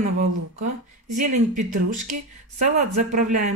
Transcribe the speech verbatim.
лука, зелень петрушки, салат заправляем